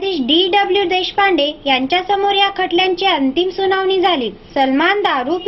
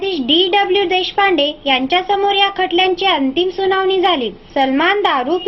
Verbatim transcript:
D W Deshpande यांच्यासमोर या खटल्यांची अंतिम सुनावणी झाली. सलमान दारू